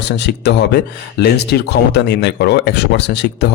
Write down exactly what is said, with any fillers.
Percent শিখতে হবে। লেন্সটির ক্ষমতা নির্ণয় করো একশো পার্সেন্ট শিখতে হবে।